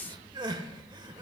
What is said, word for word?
(no speech)